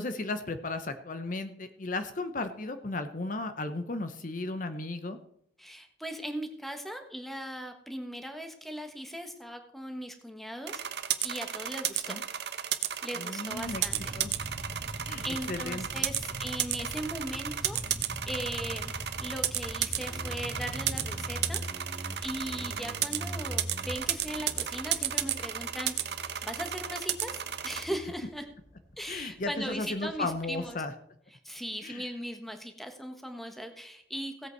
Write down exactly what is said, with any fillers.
No sé si las preparas actualmente, ¿y la has compartido con alguna algún conocido, un amigo? Pues en mi casa, la primera vez que las hice estaba con mis cuñados y a todos les gustó, Sí. les gustó Mm, bastante. éxito. Excelente. Entonces, en ese momento, eh, lo que hice fue darles la receta y ya cuando ven que estoy en la cocina siempre me preguntan: "¿Vas a hacer masitas?". Ya te Cuando estás visito haciendo a mis primos. famosa. Sí, sí, mis mis masitas son famosas. Y cuan